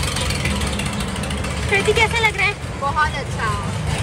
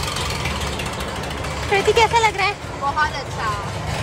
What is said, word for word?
कृति कैसा लग रहा है? बहुत अच्छा।